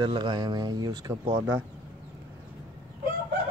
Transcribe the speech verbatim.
लगाया मैं ये उसका पौधा